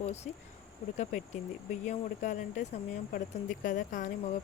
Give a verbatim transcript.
పోసి ఉడకపెట్టింది. బియ్యం ఉడకాలంటే సమయం పడుతుంది కదా, కానీ మగ